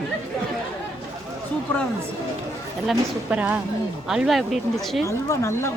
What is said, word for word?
சூப்பராக இருந்துச்சு, எல்லாமே சூப்பரா. அல்வா எப்படி இருந்துச்சு? அல்வா நல்லா